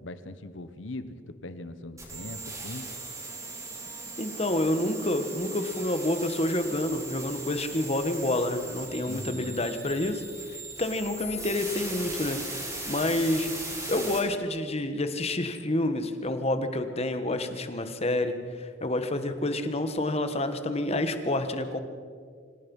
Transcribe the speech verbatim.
bastante envolvido, que tu perde a noção do tempo, assim? Então, eu nunca, nunca fui uma boa pessoa jogando, jogando coisas que envolvem bola, né? Não tenho muita habilidade para isso. Também nunca me interessei muito, né? Mas eu gosto de, de, de assistir filmes, é um hobby que eu tenho, eu gosto de assistir uma série, eu gosto de fazer coisas que não são relacionadas também a esporte, né? Como